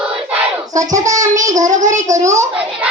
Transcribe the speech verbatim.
स्वच्छता आम्ही घरोघरी करू.